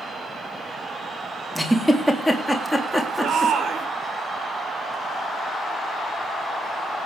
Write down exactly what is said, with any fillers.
(no speech)